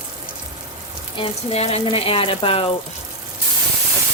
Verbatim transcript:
And to that I'm going to add about a